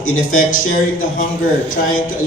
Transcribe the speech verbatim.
In effect, sharing the hunger, trying to